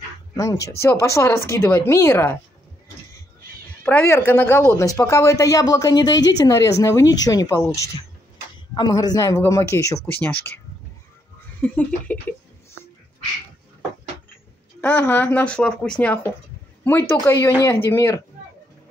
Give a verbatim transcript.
Ну ничего, все, пошла раскидывать. Мира! Проверка на голодность. Пока вы это яблоко не доедите нарезанное, вы ничего не получите. А мы, говорит, знаем, в гамаке еще вкусняшки. Ага, нашла вкусняху. Мыть только ее негде, Мир.